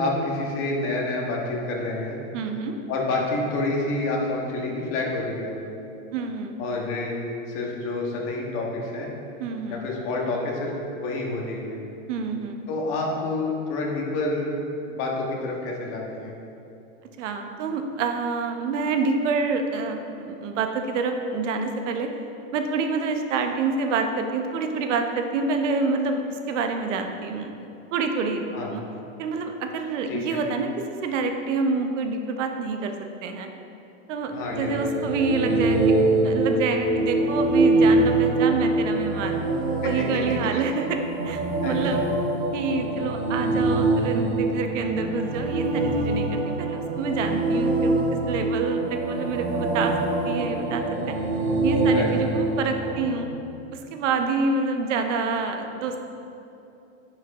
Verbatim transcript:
आप किसी से नया-नया बातचीत कर रहे हैं और बातचीत थोड़ी-सी आप समझ चलिए कि फ्लैट हो रही है हुँ, हुँ। और सिर्फ़ जो सतही टॉपिक्स हैं हुँ, या हुँ। फिर स्मॉल टॉक है सिर्फ़ वही हो देंगे। हुँ, हुँ। तो आप थोड़ा डीपर बातों की तरफ कैसे जाती हैं? अच्छा, तो अ, मैं डीपर अ, बातों की तरफ जाने से पहले मैं थोड़ी मतलब स्टार्टिंग से बात करती हूँ, थोड़ी-थोड़ी बात करती हूँ, पहले मतलब उसके बारे में जानती हूँ, थोड़ी-थोड़ी हाँ, उम, फिर मतलब अगर ठीक ये है। होता है ना किसी से डायरेक्टली हम कोई डीपर बात नहीं कर सकते हैं, तो हाँ, ये जैसे तो है। उसको भी ये लग जाएगा कि अ, लग जाएगा कि देखो अभी जान ना पहचान मैं तेरा मेहमान, वही वाली हाल है। हाँ जी। मतलब कि चलो आ जाओ, तुरंत घर के अंदर घुस जाओ, ये सारी चीज़ें नहीं करती। पहले उसको मैं जानती हूँ, फिर वो किस लेवल तक मतलब मेरे को बता सकती है, बता सकता है, ये सारी चीज़ों राइट। को मैं परखती हूँ। उसके बाद ही मतलब ज़्यादा दोस्त